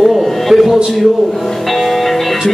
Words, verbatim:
背抛弃以后。